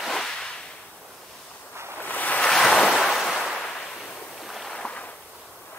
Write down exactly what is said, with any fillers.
(no speech)